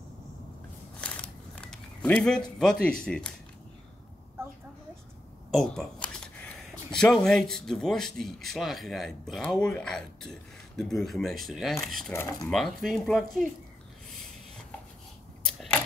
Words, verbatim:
Lieverd, wat is dit? Opa-worst. Opa-worst. Zo heet de worst die slagerij Brouwer uit de, de Burgemeester Rijgenstraat maakt. Weer een plakje.